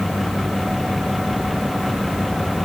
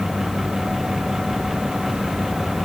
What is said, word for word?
(no speech)